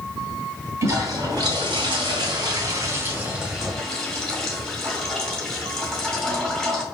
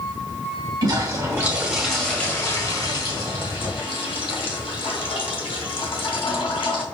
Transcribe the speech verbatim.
(no speech)